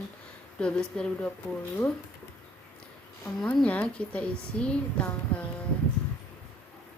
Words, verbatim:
dua belas dua ribu dua puluh. Amalnya kita isi tang- uh,